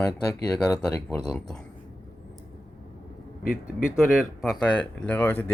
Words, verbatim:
থাকি এগারো তারিখ পর্যন্ত। ভিতরের পাতায় লেখা হয়েছে